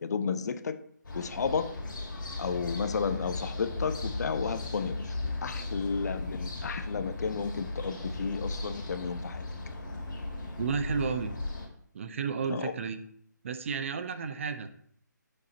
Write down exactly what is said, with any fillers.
يا دوب مزجتك واصحابك او مثلا او صاحبتك وبتاع وهاف فن يا باشا. احلى من احلى مكان ممكن تقضي فيه اصلا كام يوم في حياتك. والله حلو قوي، حلو قوي اه الفكره دي. بس يعني اقول لك على حاجه،